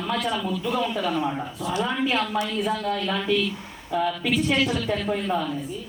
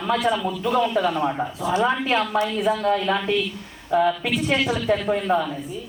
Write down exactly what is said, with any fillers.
అమ్మాయి చాలా ముద్దుగా ఉంటుంది అన్నమాట. సో అలాంటి అమ్మాయి నిజంగా ఇలాంటి పిచ్చి చేష్టలకు చనిపోయిందా అనేసి